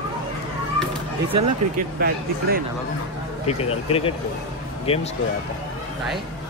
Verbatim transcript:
चल ना cricket bat तिकडे आहे ना बघू. ठीक आहे चल क्रिकेट खेळू. गेम्स खेळू आता. काय